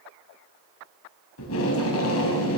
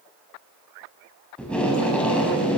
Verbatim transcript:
(no speech)